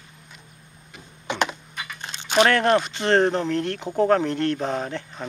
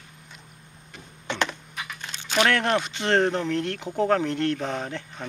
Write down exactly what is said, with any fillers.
これが普通のミリ、ここがミリバーね。あ